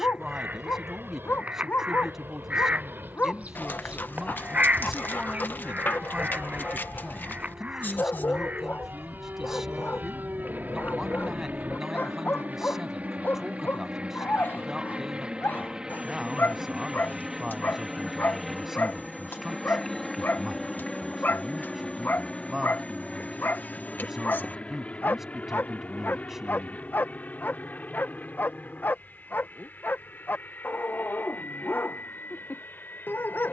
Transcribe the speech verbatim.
describe it as at all events attributable to some influence of mine. This is what I mean. If I can make it plain, can I use no influence to serve you? Not one man in nine hundred and seven can talk about himself without being a beggar. Now, Hassan, all the fires open to more than a single construction. It might, of course, very naturally be love related, and so the influence be taken to mean that she...